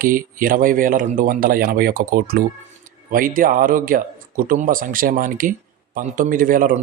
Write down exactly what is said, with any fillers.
కి ఇరవై వేల రెండు వందల ఎనభై ఒక్క కోట్లు, వైద్య ఆరోగ్య కుటుంబ సంక్షేమానికి పంతొమ్మిది వేల రెండు